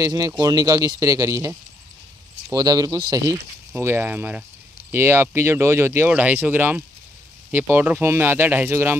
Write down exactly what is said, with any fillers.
इसमें कोर्निका की स्प्रे करी है, पौधा बिल्कुल सही हो गया है हमारा। ये आपकी जो डोज होती है वो ढाई सौ ग्राम, ये पाउडर फॉर्म में आता है ढाई सौ ग्राम